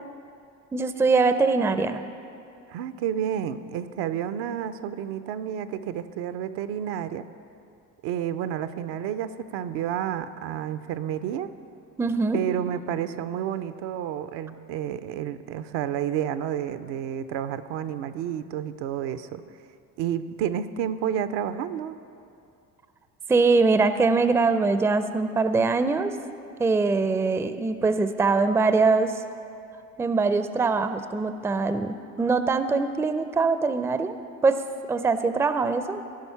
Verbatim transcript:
Yo estudié veterinaria. Ah, qué bien. Este, había una sobrinita mía que quería estudiar veterinaria. Eh, bueno, a la final ella se cambió a, a enfermería, Ujú. pero me pareció muy bonito el, eh, el- o sea, la idea, ¿no? De, de trabajar con animalitos y todo eso. ¿Y tienes tiempo ya trabajando? Sí, mira que me gradué ya hace un par de años eh, y pues he estado en varias, en varios trabajos como tal, no tanto en clínica veterinaria, pues, o sea, sí he trabajado en eso,